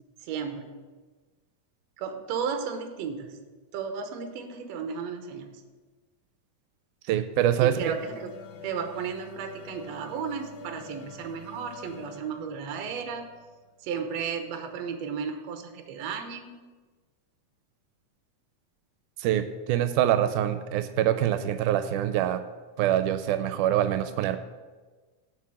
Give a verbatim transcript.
siempre. Co- Todas son distintas, todas son distintas y te van dejando la enseñanza. Sí, pero Y sabes creo que que te vas poniendo en práctica en cada una es para siempre ser mejor, siempre va a ser más duradera, siempre vas a permitir menos cosas que te dañen. sí, tienes toda la razón. Espero que en la siguiente relación ya pueda yo ser mejor o al menos poner